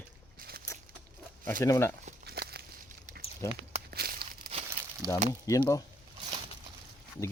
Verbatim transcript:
Asin naman na. Ito. Dami. Yan po.